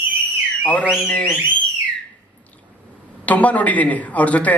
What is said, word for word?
ಅವರಲ್ಲಿ ತುಂಬ ನೋಡಿದ್ದೀನಿ, ಅವ್ರ ಜೊತೆ